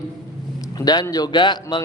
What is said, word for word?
dan juga